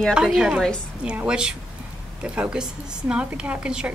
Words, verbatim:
The epic oh, yeah. head lice. Yeah, which the Focus is not the Cap Construction